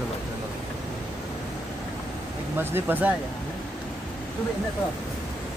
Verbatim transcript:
एक मछली फंसा है यार। तू भी इन्हें तो